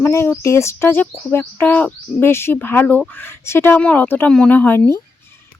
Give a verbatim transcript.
মানে টেস্টটা যে খুব একটা বেশি ভালো সেটা আমার অতটা মনে হয়নি।